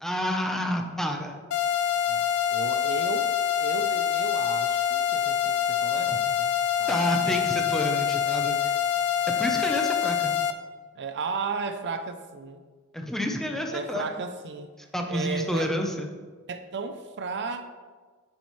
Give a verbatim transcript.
Ah, para. Eu, eu, eu, eu acho que a gente tem que ser tolerante. Tá, tem que ser tolerante, nada. É por isso que a aliança é fraca. É, ah, é fraca sim. É por isso que a aliança é, é fraca. É fraca sim. Esse papozinho é, de tolerância. É tão fraco